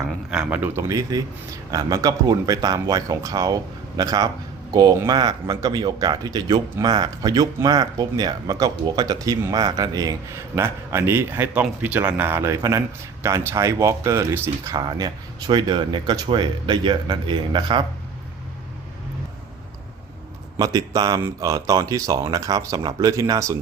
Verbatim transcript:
อ่ามาดูตรงนี้สิอ่ามันก็พรุนไปตามวัยของเขานะครับโกงมากมันก็มีโอกาสที่จะยุบมากพอยุบมากปุ๊บเนี่ยมันก็หัวก็จะทิ่มมากนั่นเองนะอันนี้ให้ต้องพิจารณาเลยเพราะนั้นการใช้วอล์กเกอร์หรือสีขาเนี่ยช่วยเดินเนี่ยก็ช่วยได้เยอะนั่นเองนะครับมาติดตามตอนที่สองนะครับสำหรับเรื่องที่น่าสน